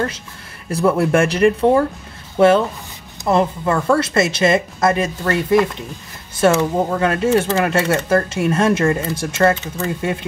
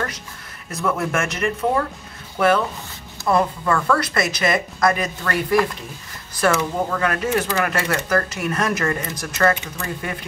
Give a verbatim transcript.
is what we budgeted for. Well, off of our first paycheck, I did three fifty. So what we're going to do is we're going to take that thirteen hundred and subtract the three fifty